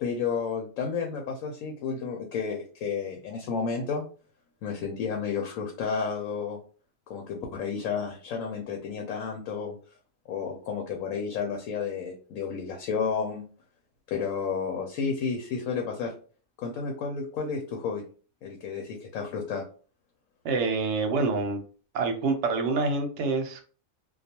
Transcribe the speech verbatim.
Pero también me pasó así que, último, que, que en ese momento me sentía medio frustrado, como que por ahí ya, ya no me entretenía tanto, o como que por ahí ya lo hacía de, de obligación. Pero sí, sí, sí suele pasar. Contame cuál, cuál es tu hobby, el que decís que está frustrado. Eh, bueno, algún, para alguna gente es